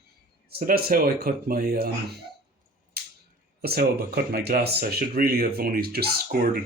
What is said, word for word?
So that's how I cut my um, that's how I cut my glass. I should really have only just scored it